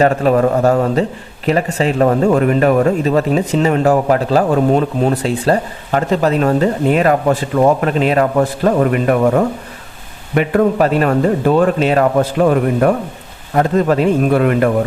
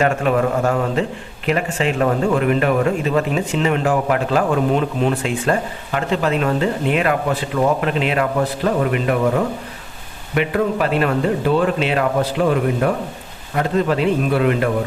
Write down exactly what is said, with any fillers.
இடத்துல வரும். அதாவது வந்து கிழக்கு சைடில் வந்து ஒரு விண்டோ வரும். இது பார்த்திங்கன்னா சின்ன விண்டோவை பாட்டுக்கலாம், ஒரு மூணுக்கு மூணு சைஸில். அடுத்து பார்த்திங்கன்னா வந்து நேர் ஆப்போசிட்டில் ஓப்பனுக்கு நேர் ஆப்போசிட்டில் ஒரு விண்டோ வரும். பெட்ரூம் பார்த்திங்கன்னா வந்து டோருக்கு நேர் ஆப்போசிட்டில் ஒரு விண்டோ. அடுத்தது பார்த்திங்கன்னா இங்கே ஒரு விண்டோ வரும்.